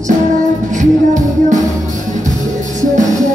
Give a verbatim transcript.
기다려